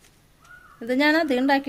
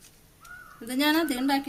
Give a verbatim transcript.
ഇത് ഞാൻ അധികം ഉണ്ടാക്കി